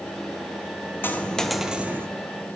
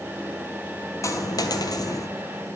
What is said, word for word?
(no speech)